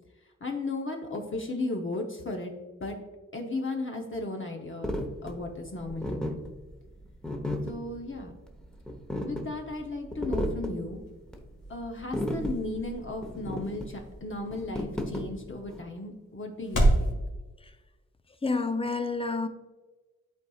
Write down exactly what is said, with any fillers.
And no one officially votes for it, but everyone has their own idea of, of what is nominated. So, yeah, with that, I'd like to know from you, uh, has the meaning of normal, cha- normal life changed over time? What do you think? Yeah, well, uh,